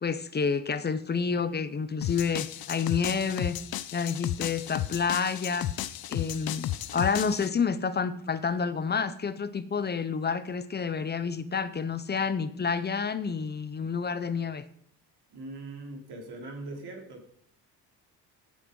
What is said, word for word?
pues que, que hace el frío, que inclusive hay nieve, ya dijiste esta playa. Eh, ahora no sé si me está fan- faltando algo más. ¿Qué otro tipo de lugar crees que debería visitar? Que no sea ni playa ni un lugar de nieve. Mm, ¿te suena un desierto?